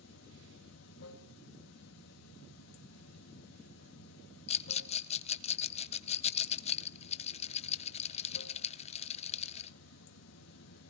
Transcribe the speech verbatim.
(no speech)